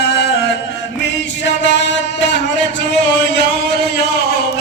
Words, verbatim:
من شباب دهر تو یار یار